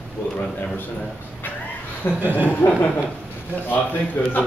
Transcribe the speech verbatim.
Will it run Emerson apps? Well, I think those are